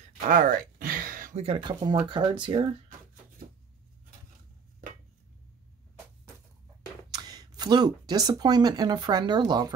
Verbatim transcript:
All right, we got a couple more cards here. Flute, disappointment in a friend or lover.